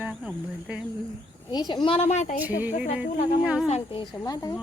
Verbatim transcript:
मला माहित आहे तुला का म्हणून सांगते माहित आहे.